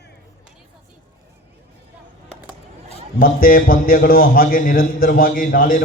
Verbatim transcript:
ಮತ್ತೆ ಪಂದ್ಯಗಳು ಹಾಗೆ ನಿರಂತರವಾಗಿ ನಾಳೆ